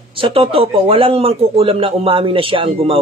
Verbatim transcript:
Sa totoo po, walang mangkukulam na umamin na siya ang gumawa.